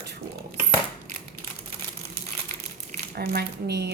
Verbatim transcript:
tools. I might need